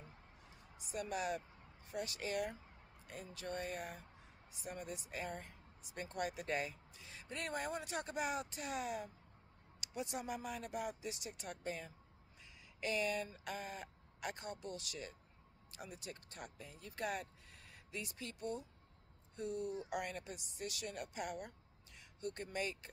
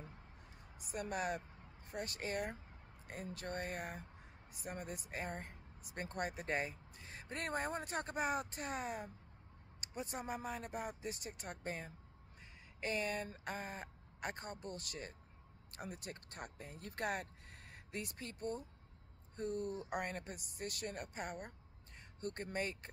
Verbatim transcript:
some uh, fresh air, enjoy uh, some of this air. It's been quite the day. But anyway, I want to talk about uh, what's on my mind about this TikTok ban. And uh, I call bullshit on the TikTok ban. You've got these people who are in a position of power, who can make